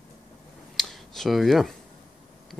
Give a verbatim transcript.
So yeah,